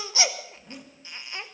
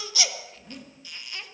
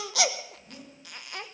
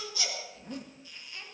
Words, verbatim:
(no speech)